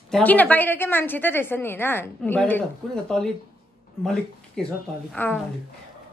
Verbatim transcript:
किन बाहिरकै मान्छे त रहेछ नि हैन बाहिर त कुनै त तली मलिक के छ तली मलिक